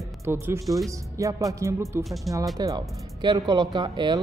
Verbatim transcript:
todos os dois, e a plaquinha Bluetooth aqui na lateral. Quero colocar ela